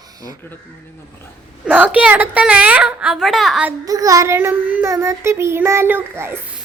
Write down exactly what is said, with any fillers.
നോക്കി നടത്തണേ, അവിടെ അത് കാരണം നന്നത്ത് വീണാലോ ഗൈസ്.